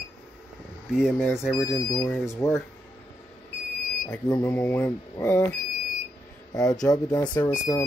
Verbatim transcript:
B M S everything doing his work. I can remember when, well, I dropped it down several times.